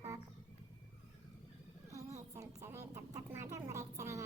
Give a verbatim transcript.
ಏನೇ ಸ್ವಲ್ಪ ದಪ್ಪ ದಪ್ಪ ಮಾಡ್ರೆ ಮರೆಯಕ್ಕೆ ಚೆನ್ನಾಗಿ